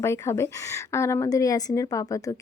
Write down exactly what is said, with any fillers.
সবাই খাবে। আর আমাদের ইয়াসিনের পাপা তো